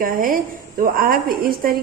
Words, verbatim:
है। तो आप इस तरीके